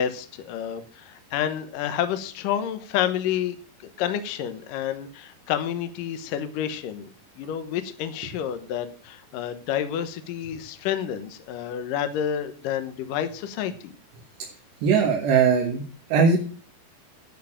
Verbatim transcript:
rest, uh, and uh, have a strong family c- connection and community celebration, you know, which ensure that uh, diversity strengthens uh, rather than divides society. Yeah, uh, as